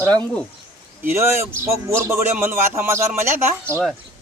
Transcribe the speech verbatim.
રંગુ ઈરો કોક બોર બગડ્યો મને વાત સમાચાર મળ્યા હતા હવે